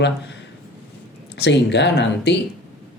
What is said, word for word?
Sehingga nanti